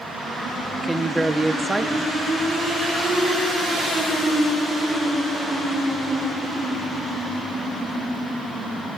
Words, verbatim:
Can you bear the excitement?